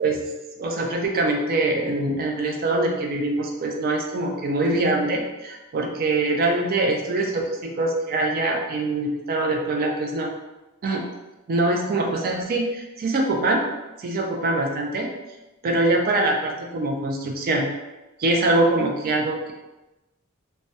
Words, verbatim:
pues, o sea, prácticamente en en el estado en el que vivimos, pues, no es como que muy viable, porque realmente estudios geofísicos que haya en el estado de Puebla, pues no. Ujú. No es como, o sea, sí, sí se ocupan, sí se ocupan bastante, pero ya para la parte como construcción, y es algo como que algo que